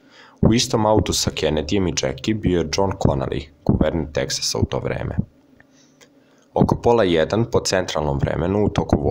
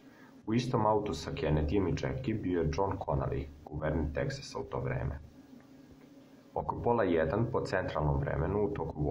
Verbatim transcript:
U istom autu sa Kennedyjem i Jackie bio je John Connally, guverner Teksasa u to vreme. Oko pola jedan po centralnom vremenu u toku